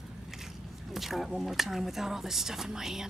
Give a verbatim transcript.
Let me try it one more time without all this stuff in my hand.